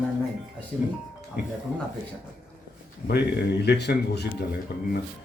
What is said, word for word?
नाही अशी मी आपल्याकडून अपेक्षा करतो. भाई इलेक्शन घोषित झालंय पण